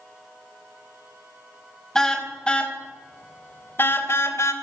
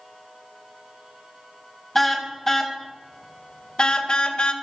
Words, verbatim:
(no speech)